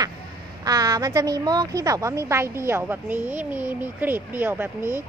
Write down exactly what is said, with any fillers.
อ่ามันจะมีโมกที่แบบว่ามีใบเดี่ยวแบบนี้มีมีกลีบเดี่ยวแบบนี้